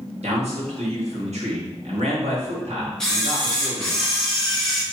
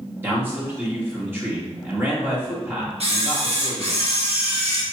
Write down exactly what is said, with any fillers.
Down slipped the youth from the tree, and ran by a footpath and got before the